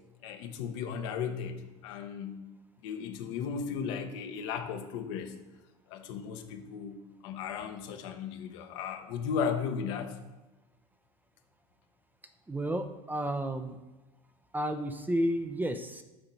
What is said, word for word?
uh, it will be underrated, and they, it will even feel like a, a lack of progress uh, to most people um, around such an individual. Uh, would you agree with that? Well, um, I will say yes.